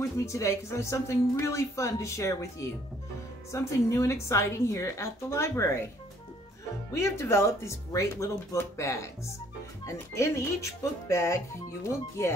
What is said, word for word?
with me today because I have something really fun to share with you. Something new and exciting here at the library. We have developed these great little book bags, and in each book bag you will get